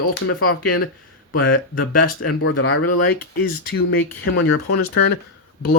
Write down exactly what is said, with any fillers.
Ultimate Falcon, but the best end board that I really like is to make him on your opponent's turn blow